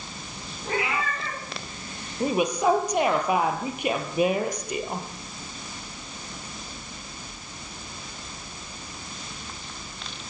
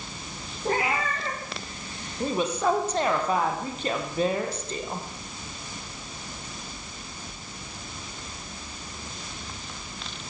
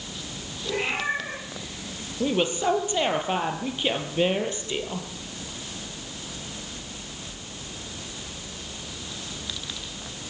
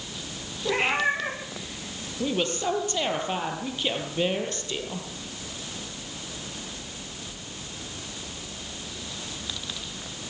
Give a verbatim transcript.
We were so terrified, we kept very still.